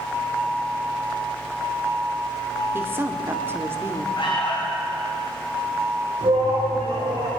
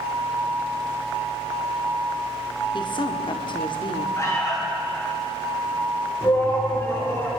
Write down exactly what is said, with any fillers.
He sunk up to his knee.